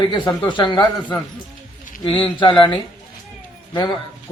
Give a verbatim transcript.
సంతోషంగా వినియోగించాలని మేము